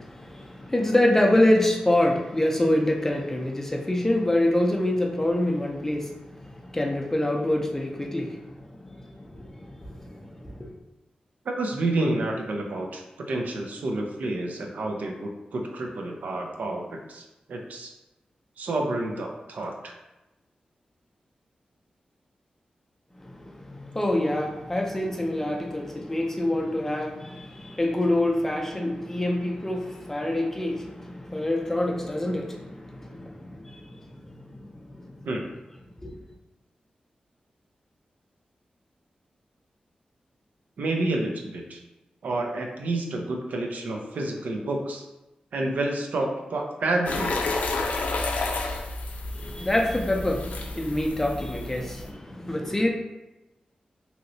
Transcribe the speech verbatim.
It's that double-edged sword. We are so interconnected, which is efficient, but it also means a problem in one place can ripple outwards very quickly. I was reading an article about potential solar flares and how they would, could cripple our power grids. It's sobering th- thought. Oh yeah, I've seen similar articles. It makes you want to have a good old-fashioned E M P-proof Faraday cage for electronics, doesn't it? Hmm. Maybe a little bit, or at least a good collection of physical books and well stocked pantry. That's the pepper in me talking, I guess. But see,